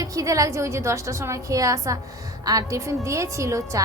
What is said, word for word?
খিদে লাগছে, ওই যে দশটার সময় খেয়ে আসা, আর টিফিন দিয়েছিল চা